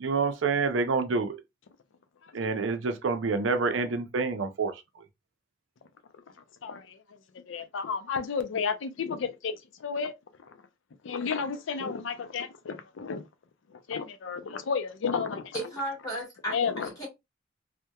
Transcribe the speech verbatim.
You know what I'm saying? They're gonna do it, and it's just gonna be a never-ending thing, unfortunately. Sorry, I just did it. But um, I do agree. I think people get addicted to it, and you know, we say that with Michael Jackson, Janet or Latoya. You know, like it's hard for us. I, I can't.